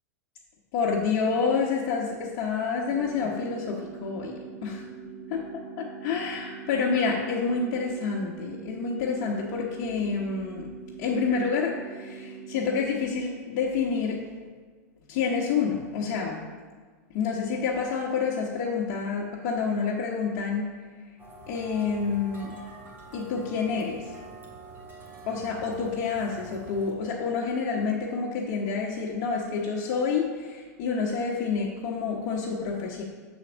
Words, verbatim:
Por Dios, estás, estás demasiado filosófico hoy. Pero mira, es muy interesante, es muy interesante porque, mm, en primer lugar, siento que es difícil definir quién es uno. O sea, no sé si te ha pasado, pero esas preguntas, cuando a uno le preguntan, em, ¿y tú quién eres? O sea, o tú qué haces, o tú, o sea, uno generalmente como que tiende a decir, no, es que yo soy, y uno se define como con su profesión.